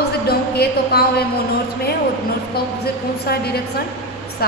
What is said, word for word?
opposite donkey है तो कहाँ है वो नॉर्थ में है और नॉर्थ का ऑपोजिट कौन सा डायरेक्शन